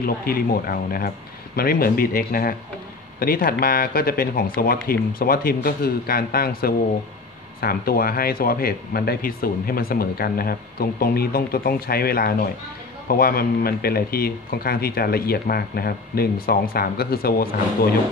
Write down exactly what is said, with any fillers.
ลบที่รีโมทเอานะครับมันไม่เหมือน Beat X นะฮะตอนนี้ถัดมาก็จะเป็นของ SWOT Trim SWOT Trim ก็คือการตั้งเซอร์โวสามตัวให้ swap head มันได้พิสูจน์ให้มันเสมอกันนะครับตรงตรงนี้ต้องต้องใช้เวลาหน่อยเพราะว่ามันมันเป็นอะไรที่ค่อนข้างที่จะละเอียดมากนะครับหนึ่ง สอง สามก็คือเซอร์โวสามตัวยก